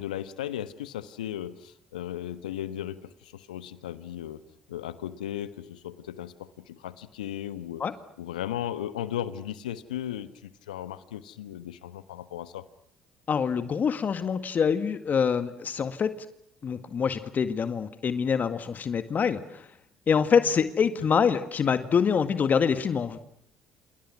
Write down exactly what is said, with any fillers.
de lifestyle et est-ce que ça s'est, heu heu, tu as il y a eu des répercussions sur aussi ta vie, heu heu, à côté, que ce soit peut-être un sport que tu pratiquais ou heu, Ouais. ou vraiment, heu, en dehors du lycée? Est-ce que tu tu as remarqué aussi, heu, des changements par rapport à ça? Alors le gros changement qu'il y a eu, heu, c'est en fait donc moi j'écoutais évidemment donc Eminem avant son film Eight Mile et en fait c'est Eight Mile qui m'a donné envie de regarder les films en v